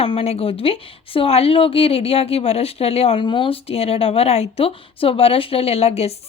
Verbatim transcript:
ನಮ್ಮನೆಗೆ ಹೋದ್ವಿ. ಸೊ ಅಲ್ಲೋಗಿ ರೆಡಿಯಾಗಿ ಬರೋಷ್ಟರಲ್ಲಿ ಆಲ್ಮೋಸ್ಟ್ ಎರಡು ಅವರ್ ಆಯಿತು. ಸೊ ಬರೋಷ್ಟರಲ್ಲಿ ಎಲ್ಲ ಗೆಸ್ಟ್